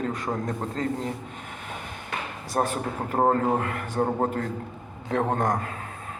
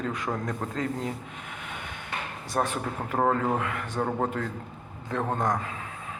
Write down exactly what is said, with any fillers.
Що не потрібні засоби контролю за роботою двигуна.